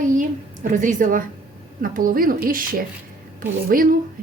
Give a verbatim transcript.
Її розрізала наполовину і ще половину